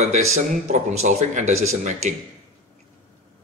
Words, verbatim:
Orientation, problem solving, and decision making.